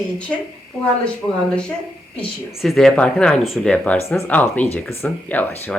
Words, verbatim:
için buharlaşı buharlaşı pişiyor. Siz de yaparken aynı usulü yaparsınız. Altını iyice kısın. Yavaş yavaş